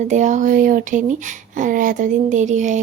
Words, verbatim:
দেওয়া হয়ে ওঠেনি আর এতদিন দেরি হয়ে